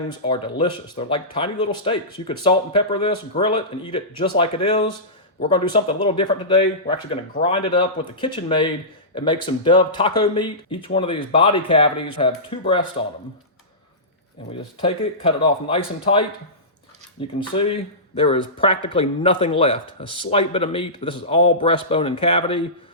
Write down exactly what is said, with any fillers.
things are delicious. They're like tiny little steaks. You could salt and pepper this, grill it, and eat it just like it is. We're going to do something a little different today. We're actually going to grind it up with the Kitchen Maid and make some Dove taco meat. Each one of these body cavities have two breasts on them. And we just take it, cut it off nice and tight. You can see there is practically nothing left. A slight bit of meat. This is all breastbone and cavity.